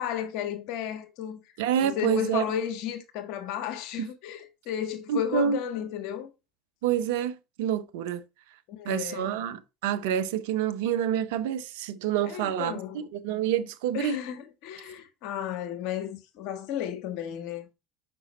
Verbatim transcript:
Itália, que é ali perto. É, Você depois pois é. falou Egito, que tá pra baixo. Você, tipo, foi Então, rodando, entendeu? pois é, que loucura. É só É, a a Grécia que não vinha na minha cabeça. Se tu não é falasse, então. eu não ia descobrir. Ai, mas vacilei também, né?